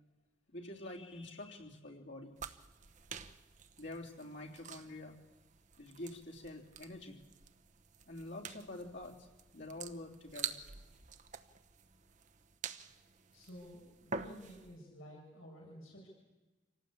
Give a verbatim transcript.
which is like instructions for your body. There is the mitochondria, which gives the cell energy, and lots of other parts that all work together. So brain is like our instruction